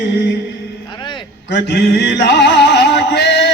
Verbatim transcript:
कधी लागे